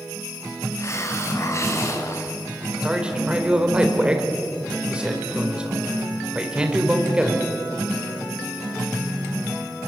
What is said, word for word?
Sorry to deprive you of a pipe, Wag, he said to himself, but you can't do both together.